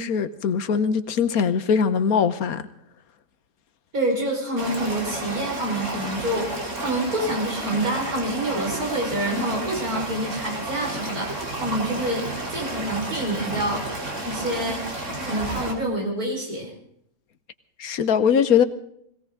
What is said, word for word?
是怎么说呢？就听起来就非常的冒犯。对，就是可能很多企业他们可能就他们不想去承担他们应有的社会责任，他们不想要给你产假什么的，他们就会尽可能避免掉一些可能他们认为的威胁。是的，我就觉得